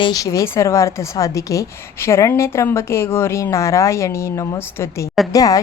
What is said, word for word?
शिवे सर्वार्थ साधिके शरण्ये त्र्यंबके गौरी नारायणी नमोस्तुते. सध्या